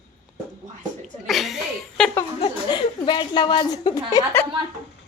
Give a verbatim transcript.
बॅटला वाजू